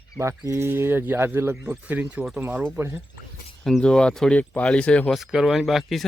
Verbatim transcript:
બાકી હજી આજે લગભગ ફરીથી ઓટો મારવો પડશે. અને જો આ થોડી એક પાળી છે હોશ કરવાની બાકી છે.